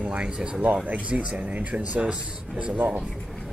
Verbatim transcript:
lines, there's a lot of exits and entrances, there's a lot of